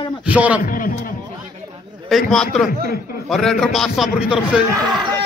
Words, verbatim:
सौरभ एकमात्र और रेडर बादशाहपुर की तरफ से